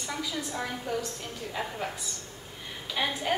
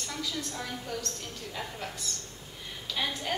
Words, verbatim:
functions are enclosed into f of x. And